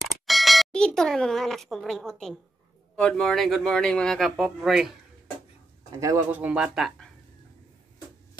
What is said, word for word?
Dito na naman mga anak sa Popboy Oten. Good morning, good morning mga ka-Popboy. Nagawa ko sa kong bata.